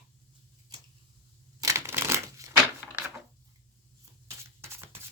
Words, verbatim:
(no speech)